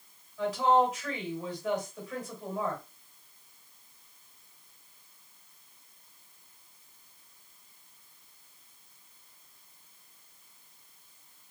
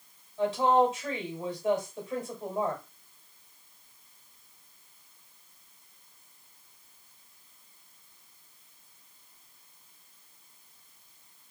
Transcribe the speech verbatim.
A tall tree was thus the principal mark.